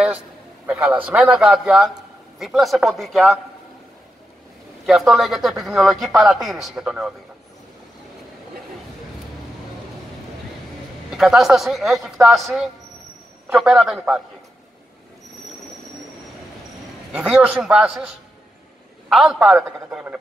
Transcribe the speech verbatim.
με χαλασμένα γάντια, δίπλα σε ποντίκια, και αυτό λέγεται επιδημιολογική παρατήρηση για τον ΕΟΔΗ. Η κατάσταση έχει φτάσει, πιο πέρα δεν υπάρχει. Οι δύο συμβάσεις, αν πάρετε και την τρίμηνη